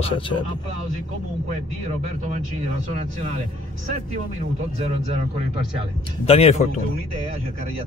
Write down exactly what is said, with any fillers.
Certo. Applausi comunque di Roberto Mancini, la sua nazionale. Settimo minuto, zero a zero ancora in parziale. Daniele Fortuna. Un'idea, cercare di